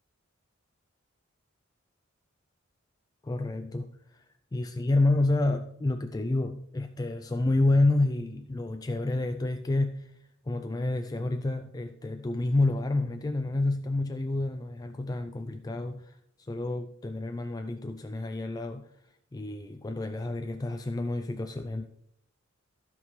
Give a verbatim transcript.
Correcto. Y sí, hermano, o sea, lo que te digo, este, son muy buenos y lo chévere de esto es que, como tú me decías ahorita, este, tú mismo lo armas, ¿me entiendes? No necesitas mucha ayuda, no es algo tan complicado, solo tener el manual de instrucciones ahí al lado y cuando vengas a ver que estás haciendo modificaciones